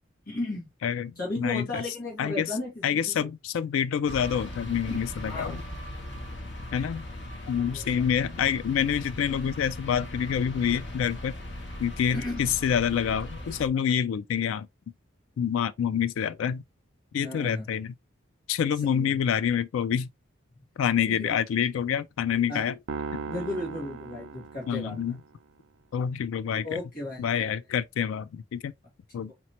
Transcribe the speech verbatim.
सभी को होता है, लेकिन एक वो आई रहता है गेस ना आई किसी गेस किसी। सब सब बेटों को ज्यादा होता है अपनी मम्मी से लगाव, हाँ। है ना। सेम है। आई मैंने भी जितने लोगों से ऐसे बात करी कि अभी हुई है घर पर कि किससे ज्यादा लगाव है, तो सब लोग ये बोलते हैं कि हाँ, माँ मम्मी से ज्यादा है। ये तो रहता हाँ, ही है। चलो, सही मम्मी है। बुला रही है मेरे को अभी खाने के लिए, ठीक है। आज लेट हो गया, खाना नहीं हाँ, खाया। बिल्कुल बिल्कुल बिल्कुल भाई, कुछ करते हैं बाद में। हाँ। ओके ब्रो, बाय कर। ओके भाई, बाय यार, बाय। करते हैं बाद में, ठीक है। ठीक।